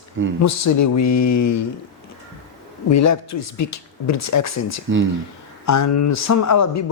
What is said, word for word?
mostly we we like to speak British accent, mm. and some other people